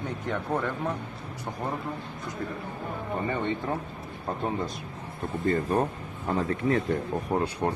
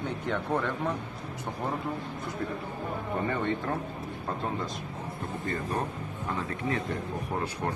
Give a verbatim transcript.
με οικιακό ρεύμα στο χώρο του, στο σπίτι του. Το νέο e-tron, πατώντας το κουμπί εδώ, αναδεικνύεται ο χώρος φόρτισης.